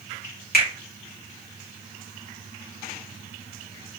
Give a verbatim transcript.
(no speech)